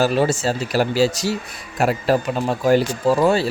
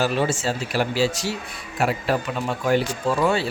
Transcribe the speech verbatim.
அவர்களோடு சேர்ந்து கிளம்பியாச்சு. கரெக்டாக இப்போ நம்ம கோயிலுக்கு போகிறோம்.